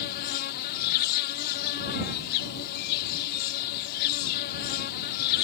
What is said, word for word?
(no speech)